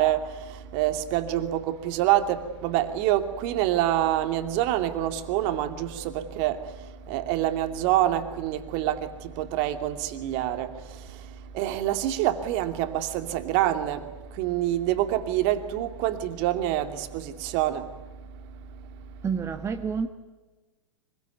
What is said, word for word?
eh, spiagge un poco più isolate. Vabbè, io qui nella mia zona ne conosco una, ma giusto perché eh, è la mia zona e quindi è quella che ti potrei consigliare. Eh, la Sicilia poi è anche abbastanza grande, quindi devo capire tu quanti giorni hai a disposizione. Allora, fai conto